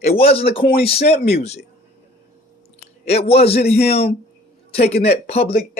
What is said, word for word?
It wasn't the corny simp music. It wasn't him taking that public